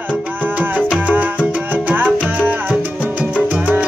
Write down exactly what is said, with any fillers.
(no speech)